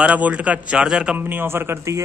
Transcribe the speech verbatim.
बारह वोल्ट का charger company offer करती है।